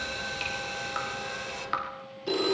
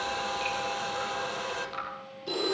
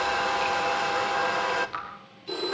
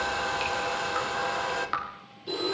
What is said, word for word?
(no speech)